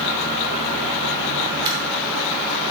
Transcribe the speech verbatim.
(no speech)